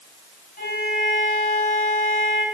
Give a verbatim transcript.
(no speech)